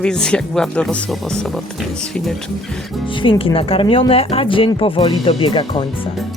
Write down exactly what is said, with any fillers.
Więc jak byłam dorosłą osobą, to tej świneczki. Świnki nakarmione, a dzień powoli dobiega końca.